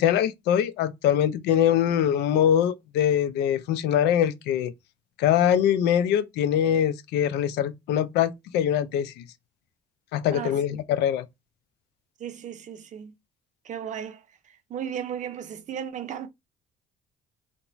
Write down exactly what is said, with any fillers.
sea en la que estoy, actualmente tiene un, un modo de, de funcionar en el que cada año y medio tienes que realizar una práctica y una tesis hasta que Ah, termines la sí. carrera. Sí, sí, sí, sí. Qué guay. Muy bien, muy bien. Pues Steven, me encanta.